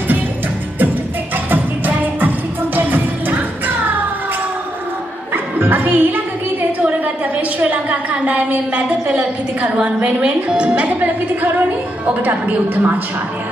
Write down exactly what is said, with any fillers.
අපි ඊළඟ ගීතේ තෝරගත්ත අපේ ශ්‍රී ලංකා කණ්ඩායමේ මැද පෙළ පිතිකරුවන් වෙනුවෙන් මැද පෙළ පිතිකරුවනි ඔබට අපගේ උත්තමාචාර්ය